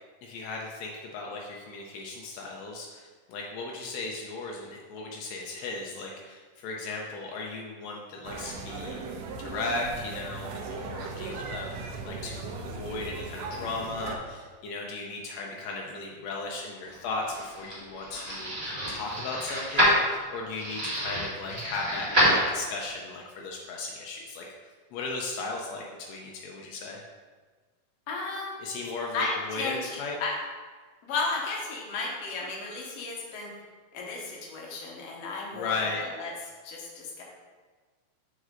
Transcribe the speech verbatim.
if you had to think about like your communication styles, like what would you say is yours and what would you say is his? Like, for example, are you one that likes to be direct, you know, and or do you um, like to avoid any kind of drama? You know, do you need time to kind of really relish in your thoughts before you want to talk about something? Or do you need to kind of like have that big discussion like for those pressing issues? Like, what are those styles like between you two, would you say? Um, Is he more of an I tend avoidance to. type? I, well, I guess he might be. I mean, at least he has been in this situation, and I'm more of Right. a let's just discuss.